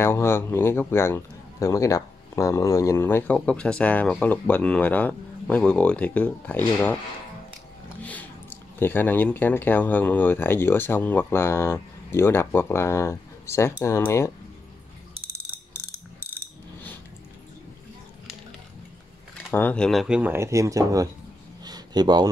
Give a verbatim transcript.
cao hơn những cái gốc gần. Thường mấy cái đập mà mọi người nhìn mấy gốc gốc xa xa mà có lục bình ngoài đó, mấy bụi bụi thì cứ thảy vô đó, thì khả năng dính cá nó cao hơn. Mọi người thảy giữa sông hoặc là giữa đập hoặc là sát mé. Đó, thì hôm nay khuyến mãi thêm cho người thì bộ